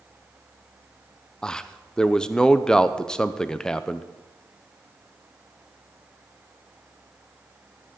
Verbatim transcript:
Ah, there was no doubt that something had happened.